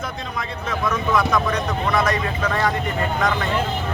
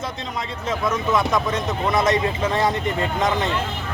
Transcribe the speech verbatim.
जातीनं मागितलं, परंतु आतापर्यंत कोणालाही भेटलं नाही आणि ते भेटणार नाही.